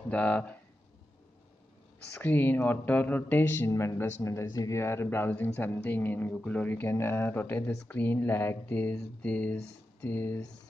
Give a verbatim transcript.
the screen auto rotation. Matters matters if you are browsing something in Google, or you can uh, rotate the screen like this, this, this,